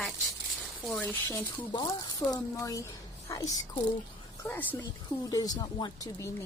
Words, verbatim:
for a shampoo bar from my high school classmate who does not want to be named.